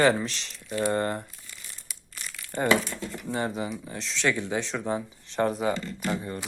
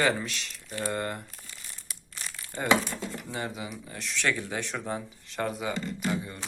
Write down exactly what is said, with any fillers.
Gelmiş. Ee, evet. Nereden? Şu şekilde şuradan şarja takıyoruz.